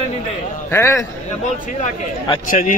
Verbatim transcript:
है, अच्छा जी।